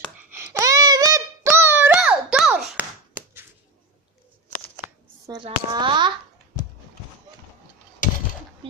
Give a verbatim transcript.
Evet, doğru. Dur. Sıra